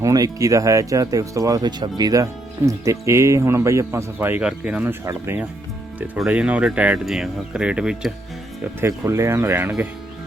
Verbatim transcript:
ਹੁਣ ਇੱਕੀ ਦਾ ਹੈਚ ਆ ਤੇ ਉਸ ਤੋਂ ਬਾਅਦ ਫਿਰ ਛੱਬੀ ਦਾ। ਤੇ ਇਹ ਹੁਣ ਬਾਈ ਆਪਾਂ ਸਫਾਈ ਕਰਕੇ ਇਹਨਾਂ ਨੂੰ ਛੱਡਦੇ ਹਾਂ ਤੇ ਥੋੜ੍ਹਾ ਜਿਹਾ ਨਾ ਉਹਦੇ ਟਾਈਟ ਜਿਹੇ ਕਰੇਟ ਵਿੱਚ ਤੇ ਉੱਥੇ ਖੁੱਲ੍ਹੇ ਰਹਿਣਗੇ।